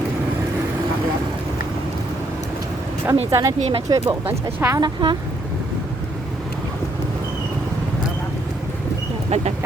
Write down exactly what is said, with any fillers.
ก็มีเจ้าหน้าที่มาช่วยโบกตอนเช้าๆนะคะบรรยากาศ